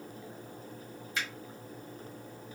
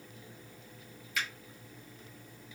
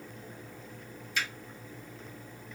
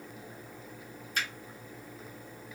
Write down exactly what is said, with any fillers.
(no speech)